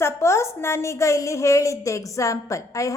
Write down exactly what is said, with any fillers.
suppose ನಾನೀಗ ಇಲ್ಲಿ ಹೇಳಿದ್ದೆ ಎಕ್ಸಾಂಪಲ್, ಐ